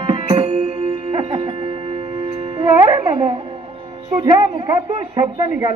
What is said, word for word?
अरे मामा तुझ्या मुखातून शब्द निघाला